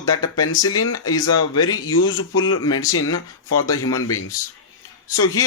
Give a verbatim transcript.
that penicillin is a very useful medicine for the human beings. So here